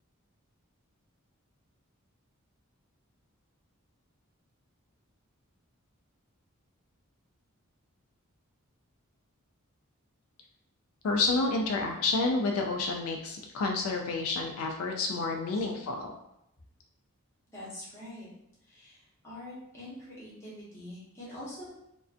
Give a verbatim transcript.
Personal interaction with the ocean makes conservation efforts more meaningful. That's right. Art and creativity can also